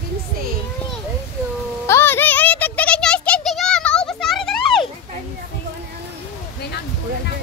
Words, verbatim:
Lindsay. Thank you. Oh, dali, ay, dagdagan nyo ice candy nyo. Maubos na rin, dali. May nag